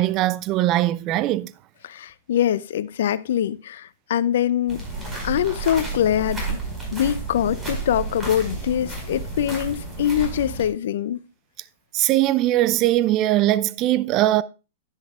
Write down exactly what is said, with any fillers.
guiding us through life, right? Yes, exactly. And then I'm so glad we got to talk about this. It feelings energizing. Same here, same here. Let's keep uh,